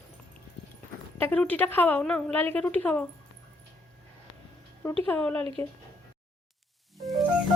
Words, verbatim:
তাকে রুটিটা খাওয়াও না, লালিকে রুটি খাওয়াও, রুটি খাওয়াও লালিকে।